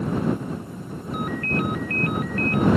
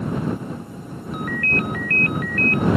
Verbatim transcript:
(no speech)